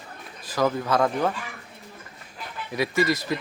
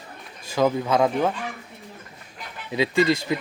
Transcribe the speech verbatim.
সবই ভাড়া দেওয়া। এটা তিরিশ ফিট